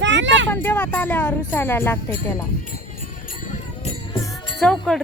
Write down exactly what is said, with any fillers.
इथं पण देवात आल्यावर रुसायला लागतंय त्याला. चौकट